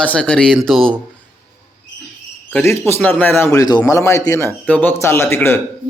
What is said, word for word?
असं करीन तो, कधीच पुसणार नाही रांगोळी तो, मला माहिती आहे ना. तो बघ चालला तिकडं.